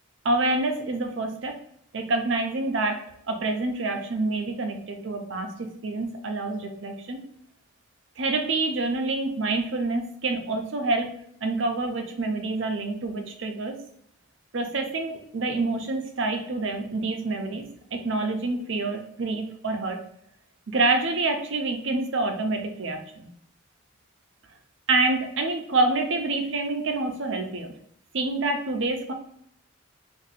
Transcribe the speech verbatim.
Awareness is the first step. Recognizing that a present reaction may be connected to a past experience allows reflection. Therapy, journaling, mindfulness can also help uncover which memories are linked to which triggers. Processing the emotions tied to them, these memories, acknowledging fear, grief, or hurt, gradually actually weakens the automatic reaction. And I mean, cognitive reframing can also help here. Seeing that today's